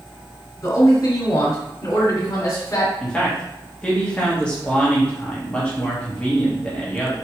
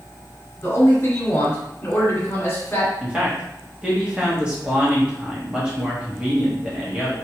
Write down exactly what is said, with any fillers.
The only thing you want in order to become as fat. In fact, Ibby found this bonding time much more convenient than any other.